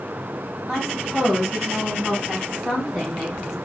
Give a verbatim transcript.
I suppose you know how that's something I do.